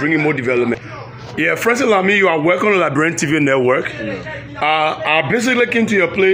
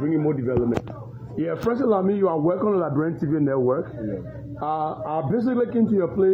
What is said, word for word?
bringing more development. Yeah, Francis Lamy, you are welcome to Liberian T V Network. Yeah. Uh, I basically came to your place